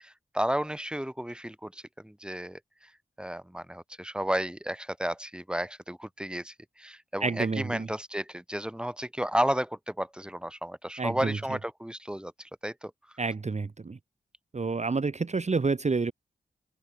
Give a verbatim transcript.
তারাও নিশ্চয়ই ওরকমই ফিল করছিলেন যে আ মানে হচ্ছে সবাই একসাথে আছি বা একসাথে ঘুরতে গিয়েছি এবং একদমই, একই একদমই। মেন্টাল স্টেট এর যেজন্য হচ্ছে কেউ আলাদা করতে পারতেছিল না সময়টা। সবারই একদমই ঠিক। সময়টা খুবই স্লো যাচ্ছিল, তাই তো? একদমই, একদমই। তো আমাদের ক্ষেত্রে আসলে হয়েছিল এর